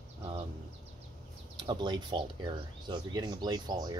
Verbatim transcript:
um, a blade fault error. So if you're getting a blade fault error,